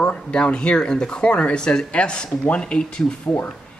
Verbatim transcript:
down here in the corner, it says S one eight two four.